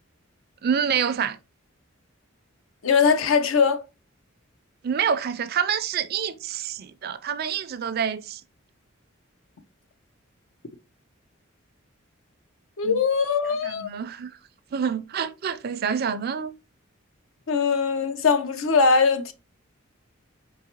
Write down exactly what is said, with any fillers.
嗯，没有伞，因为他开车。没有开车，他们是一起的，他们一直都在一起。想想呢？再想想呢？嗯，想不出来，有题